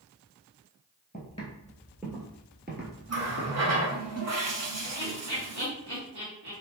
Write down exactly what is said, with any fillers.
(no speech)